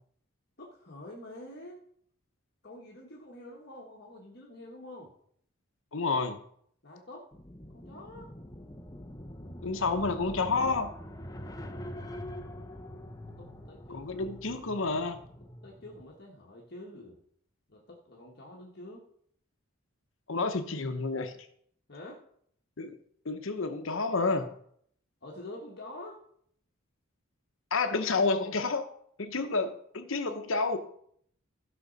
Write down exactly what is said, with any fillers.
Tức hợi mà. Con gì đứng trước con heo đúng không? Con không có gì trước con heo đúng không? Đúng rồi. Đại tốt, con chó. Đứng sau mới là con chó. Còn cái đứng trước cơ mà. Tới trước mới tới hợi chứ. Rồi tức là con chó đứng trước. Ông nói thì chiều mọi người. Hả? Đứng, đứng trước là con chó mà. Ờ thì tôi nói con chó. À đứng sau là con chó. Đứng trước là đứng trước là con trâu.